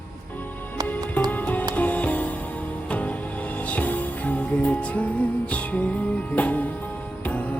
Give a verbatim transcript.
작은 듯한 취미